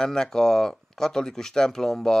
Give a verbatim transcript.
ennek a katolikus templomba